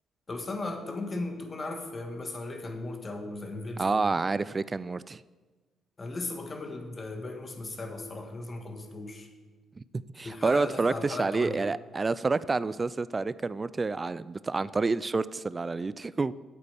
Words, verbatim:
طب استنى، انت ممكن تكون عارف مثلا ريك اند مورتي او ذا انفينسيبل اه، والحاجات عارف دي. ريك اند مورتي. انا لسه بكمل باقي الموسم السابع الصراحه، لسه ما خلصتوش. هو انا ما الحلقه داخله على اتفرجتش الحلقه عليه يعني، الثمانين. انا اتفرجت على المسلسل بتاع ريك اند مورتي عن, بت- عن طريق الشورتس اللي على اليوتيوب.